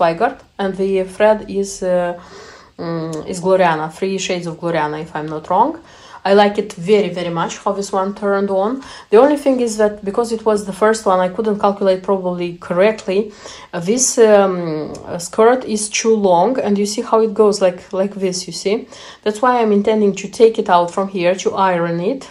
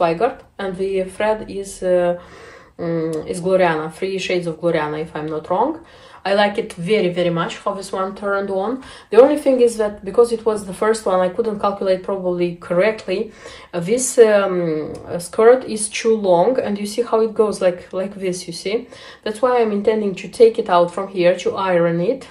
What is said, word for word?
Weigart, and the thread is uh, um, is Gloriana, three shades of Gloriana, if I'm not wrong. I like it very, very much how this one turned on. The only thing is that because it was the first one, I couldn't calculate probably correctly. Uh, this um, skirt is too long, and you see how it goes like like this, you see. That's why I'm intending to take it out from here, to iron it,